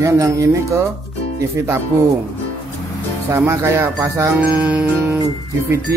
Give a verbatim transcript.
Yang ini ke T V tabung, sama kayak pasang D V D.